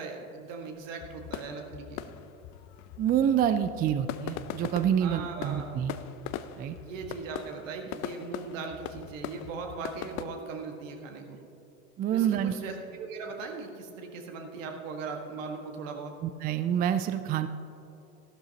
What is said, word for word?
एकदम एग्जैक्ट होता है लकड़ी के। मूँग दाल की खीर होती है, जो कभी नहीं बनती, हाँ, राइट? ये चीज़ आपने बताई कि ये मूँग दाल की चीज़ है, ये बहुत वाक़ई में बहुत कम मिलती है खाने को। तो मूँग इसकी दाल कुछ रेसिपी वग़ैरह बताएँगे किस तरीके से बनती है आपको अगर आप मालूम हो थोड़ा बहुत? नहीं, मैं सिर्फ़ खाना